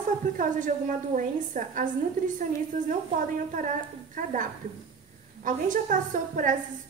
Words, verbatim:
Se for por causa de alguma doença, as nutricionistas não podem alterar o cardápio. Alguém já passou por essa